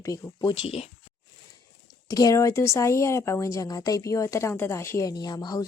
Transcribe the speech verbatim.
တွေကိုပို့ကြည့်တယ်တကယ်တော့သူစာရေးရတဲ့ပတ်ဝန်းကျင်ကတိတ်ပြီးတော့တက်တောင့်တက်တာရှိတဲ့နေရာမဟုတ်